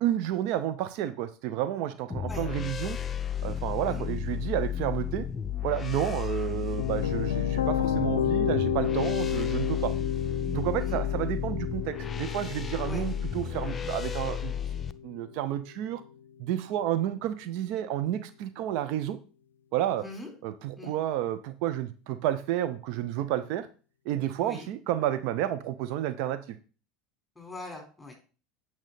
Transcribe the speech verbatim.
une journée avant le partiel, quoi. C'était vraiment moi, j'étais en train en plein de Ouais. révision, heu, enfin voilà quoi et je lui ai dit avec fermeté, voilà: «Non, heu, bah, je j'ai j'ai pas forcément envie, là, j'ai pas le temps, je je ne peux pas». Donc en fait, ça ça va dépendre du contexte. Des fois, je vais dire un non Oui. plutôt ferme avec un une une fermeture, des fois un non, comme tu disais, en expliquant la raison. Voilà, Mmh mh. heu, Mmh. pourquoi, heu, pourquoi je ne peux pas le faire ou que je ne veux pas le faire et des fois Oui. aussi, comme avec ma mère, en proposant une alternative. Voilà, oui.